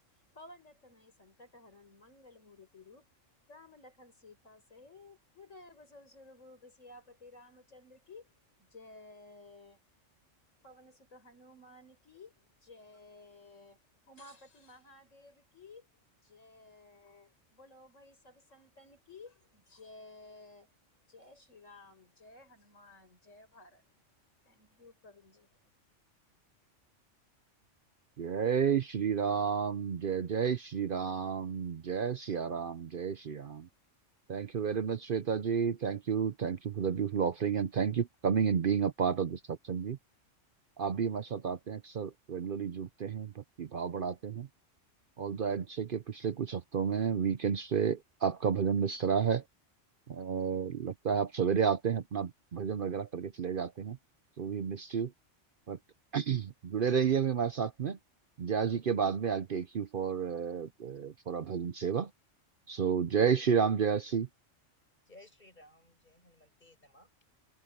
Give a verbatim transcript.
पवन तनय संकटहरण मंगल मूर्ति रूप राम लखन सीता सहित हृदय बसव सुरभूप सियापति रामचंद्र की जय। पवन सुत हनुमान की जय। उमापति महादेव की जय। बोलो भाई सब संतन की जय। जय श्री राम, जय हनुमान, जय भारत। थैंक यू प्रवीण जी। जय श्री राम, जय जय श्री राम, जय सिया राम, जय Shri Ram. Thank you very much, Shweta ji. Thank you, thank you for the beautiful offering and thank you for coming and being a part of this satsang ji. आप भी हमारे साथ आते हैं, अक्सर रेगुलरली जुड़ते हैं, भक्ति भाव बढ़ाते हैं. ऑल्दो ऐड से कि पिछले कुछ हफ्तों में वीकेंड्स पे आपका भजन मिस करा है. uh, लगता है आप सवेरे आते हैं, अपना भजन वगैरह करके चले जाते हैं, तो वी मिस्ड यू. बट जुड़े रहिए हमारे साथ में. जय जी के बाद में I take you for for a भजन सेवा. सो जय श्री राम, जय श्री जय श्री राम, जय हनुमंते नमः.